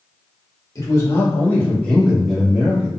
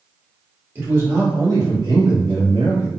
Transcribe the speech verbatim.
It was not only from England that American